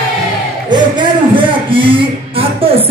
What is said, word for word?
Eu quero ver aqui a torcida.